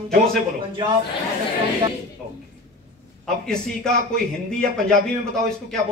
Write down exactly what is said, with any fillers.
जोर से बोलो पंजाब। अब इसी का कोई हिंदी या पंजाबी में बताओ, इसको क्या